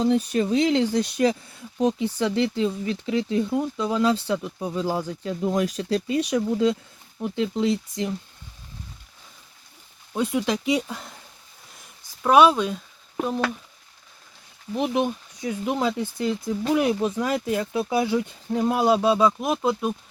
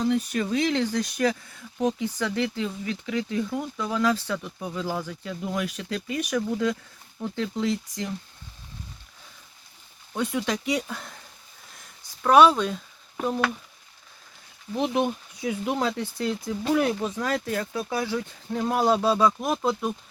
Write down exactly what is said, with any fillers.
Вони ще вилізе, ще поки садити в відкритий ґрунт, то вона вся тут повилазить. Я думаю, що тепліше буде у теплиці. Ось отакі справи, тому буду щось думати з цією цибулею, бо знаєте, як то кажуть, не мала баба клопоту,